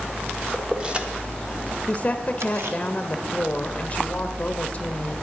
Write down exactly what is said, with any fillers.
She set the cat down on the floor and she walked over to me.